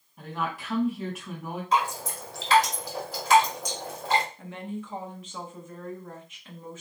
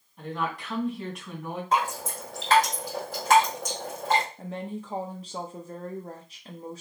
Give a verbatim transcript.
I did not come here to annoy. And then he called himself a very wretch and most